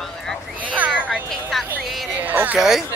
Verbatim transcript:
Our creator, our TikTok creator. Okay.